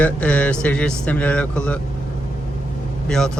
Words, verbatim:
E, S C sistemiyle alakalı bir hata